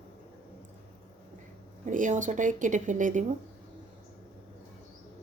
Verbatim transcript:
আর এই অংশটাকে কেটে ফেলে দেব।